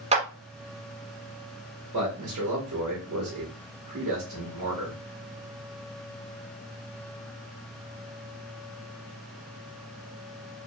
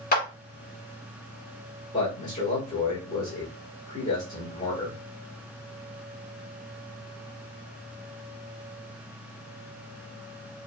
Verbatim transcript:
But Mister Lovejoy was a predestined martyr.